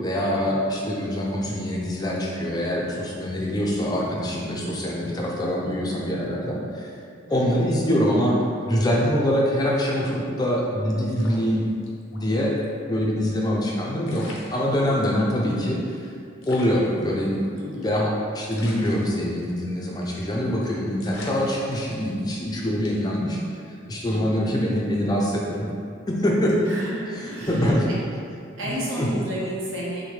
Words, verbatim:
Veya, işte, gözüme konuştuğum yeni diziler çıkıyor. Eğer sosyal öneriliyorsa arkadaşım ve sosyal medya taraftarından duyuyorsam bir yerlerden, onları izliyorum ama düzenli olarak her akşam oturup da dizi izleyeyim diye böyle bir izleme alışkanlığım yok. Ama dönem dönem tabii ki oluyor. Böyle veya, işte, bilmiyorum sevdiğim dizinin ne zaman çıkacağını. Bakıyorum internette, a, çıkmış, ilginç, üç bölüm yayınlanmış. İşte, o zaman diyorum ki beni beni rahatsız etmeyin. Peki, en son izlediğin seni